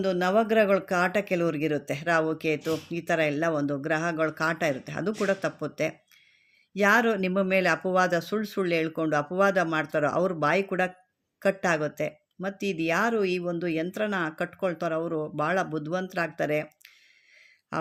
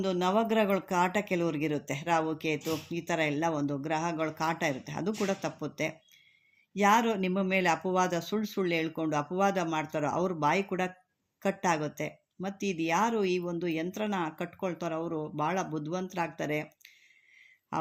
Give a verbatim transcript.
ಒಂದು ನವಗ್ರಹಗಳ ಕಾಟ ಕೆಲವ್ರಿಗಿರುತ್ತೆ, ರಾಹು ಕೇತು ಈ ಥರ ಎಲ್ಲ ಒಂದು ಗ್ರಹಗಳ ಕಾಟ ಇರುತ್ತೆ, ಅದು ಕೂಡ ತಪ್ಪುತ್ತೆ. ಯಾರು ನಿಮ್ಮ ಮೇಲೆ ಅಪವಾದ ಸುಳ್ಳು ಸುಳ್ಳು ಹೇಳ್ಕೊಂಡು ಅಪವಾದ ಮಾಡ್ತಾರೋ ಅವ್ರ ಬಾಯಿ ಕೂಡ ಕಟ್ಟಾಗುತ್ತೆ. ಮತ್ತು ಇದು ಯಾರು ಈ ಒಂದು ಯಂತ್ರನ ಕಟ್ಕೊಳ್ತಾರೋ ಅವರು ಭಾಳ ಬುದ್ಧಿವಂತರಾಗ್ತಾರೆ.